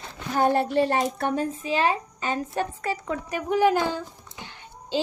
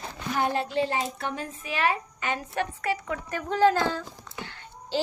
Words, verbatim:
ভালো লাগলে like comment share and subscribe করতে ভুলো না।